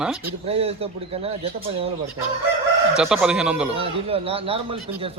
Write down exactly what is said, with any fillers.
ఇది ఫ్రై చేస్తే ఇప్పటికైనా జత పదిహేను వందలు పడతాయి. జత పదిహేను వందలు. దీంట్లో నార్మల్ పింఛర్స్